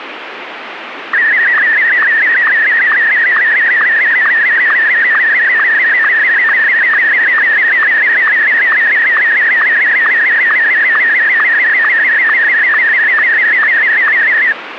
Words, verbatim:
(no speech)